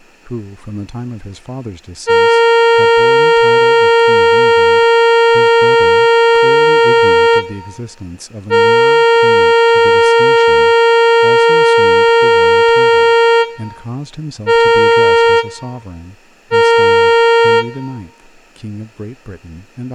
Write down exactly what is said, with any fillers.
who, from the time of his father's decease, had borne the title of King of England, his brother, clearly ignorant of the existence of a nearer claimant to the distinction, also assumed the royal title, and caused himself to be addressed as a sovereign, and styled Henry the Ninth, King of Great Britain and